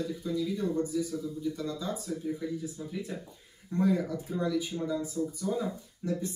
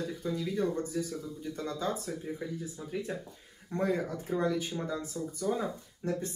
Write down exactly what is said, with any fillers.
Кто не видел, вот здесь вот будет аннотация, переходите, смотрите. Мы открывали чемодан с аукциона, написали